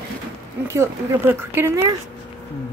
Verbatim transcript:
We're gonna put a cricket in there.